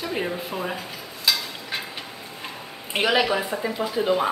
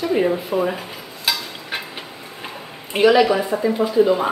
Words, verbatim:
Aprire per favore. Io leggo nel frattempo altre domande.